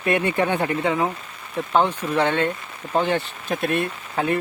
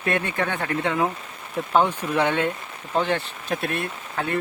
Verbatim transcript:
पेरणी करण्यासाठी मित्रांनो तर पाऊस सुरू झालेला आहे. तर पावसाच्या छत्री खाली